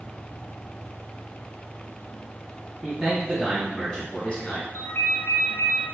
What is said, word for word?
He thanked the diamond merchant for his kindness.